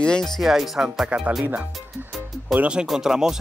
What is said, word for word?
Providencia y Santa Catalina. Hoy nos encontramos